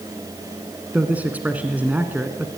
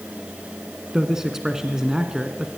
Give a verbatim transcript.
Though this expression isn't accurate,